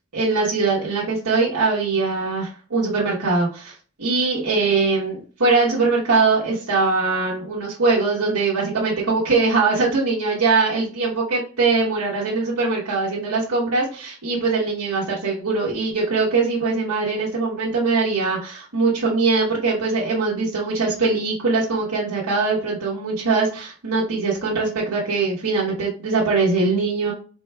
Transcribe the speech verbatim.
En la ciudad en la que estoy había un supermercado y em, fuera del supermercado estaban unos juegos donde básicamente como que dejabas a tu niño allá el tiempo que te demoraras en el supermercado haciendo las compras y pues el niño iba a estar seguro. Y yo creo que si fuese madre en este momento me daría mucho miedo porque pues hemos visto muchas películas como que han sacado de pronto muchas noticias con respecto a que finalmente desaparece el niño